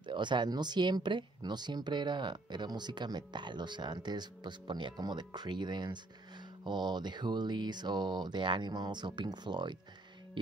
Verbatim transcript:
o sea, no siempre, no siempre era, era música metal, o sea, antes pues ponía como The Creedence, o The Hollies, o The Animals, o Pink Floyd,